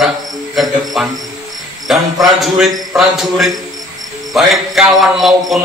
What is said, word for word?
ke depan, dan prajurit-prajurit baik kawan maupun